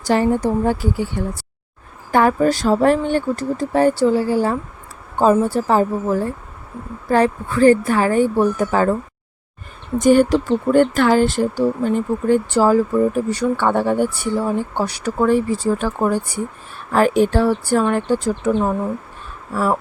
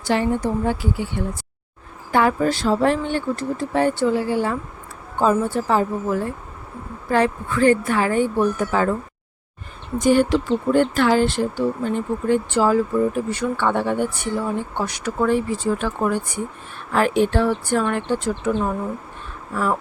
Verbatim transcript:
জানি না তোমরা কে কে খেলেছো। তারপরে সবাই মিলে গুটি গুটি পায়ে চলে গেলাম কর্মচা পারবো বলে, প্রায় পুকুরের ধারেই বলতে পারো। যেহেতু পুকুরের ধারে সেহেতু মানে পুকুরের জল উপরে ওটা ভীষণ কাদা কাদা ছিল, অনেক কষ্ট করেই ভিডিওটা করেছি। আর এটা হচ্ছে আমার একটা ছোট্ট ননদ,